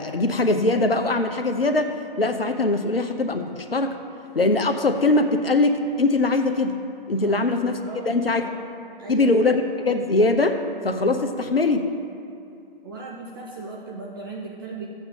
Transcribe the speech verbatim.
اجيب حاجه زياده بقى واعمل حاجه زياده، لا ساعتها المسؤوليه هتبقى مشتركه، لان ابسط كلمه بتتقال لك انت اللي عايزه كده، انت اللي عامله في نفسك كده، انت عايزه تجيبي لاولادك حاجات زياده فخلاص استحملي.